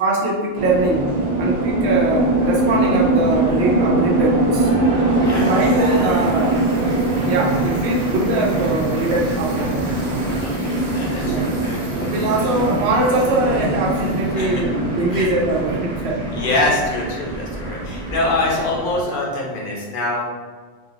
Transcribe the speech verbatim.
fastly quick learning and quick uh, responding of the read of reader books. Find uh, yeah, it feels good uh, reader option. It will also models also an option to increase the uh, yes, true, true, that's correct. Now uh, it's almost uh, ten minutes now.